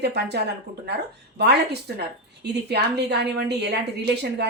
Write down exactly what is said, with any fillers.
పంచాలనుకుంటున్నారో వాళ్ళకి ఇస్తున్నారు. ఇది ఫ్యామిలీ కానివ్వండి, ఎలాంటి రిలేషన్